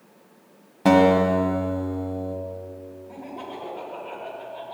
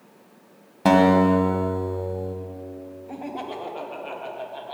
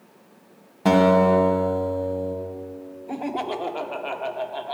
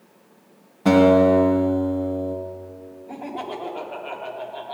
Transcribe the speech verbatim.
(no speech)